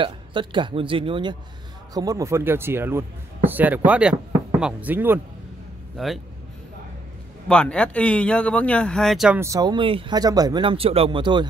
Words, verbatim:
Tất cả nguyên zin các bác nhé, không mất một phân keo chỉ là luôn. Xe này quá đẹp, mỏng dính luôn. Đấy. Bản ét i nhá các bác nhá, hai trăm sáu mươi hai trăm bảy mươi lăm triệu đồng mà thôi.